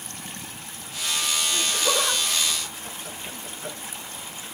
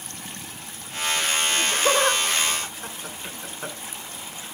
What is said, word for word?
(no speech)